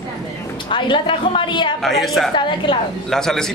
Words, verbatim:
Ahí la trajo María, por ahí, ahí está. está de aquel lado. La salecita.